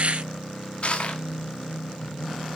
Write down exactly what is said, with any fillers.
(no speech)